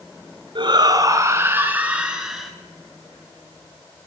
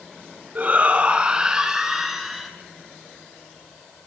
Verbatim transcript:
(no speech)